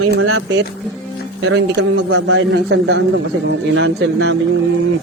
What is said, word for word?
May malapit, pero hindi kami magbabayad ng isang daan doon kasi kung in-cancel namin yung